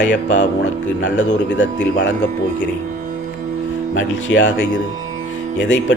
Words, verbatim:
ஐயப்பா, உனக்கு நல்லதொரு விதத்தில் வழங்கப் போகிறேன். மகிழ்ச்சியாக இரு. எதை